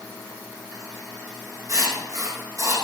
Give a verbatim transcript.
(no speech)